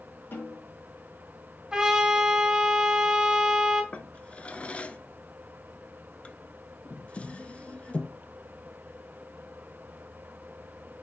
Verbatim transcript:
(no speech)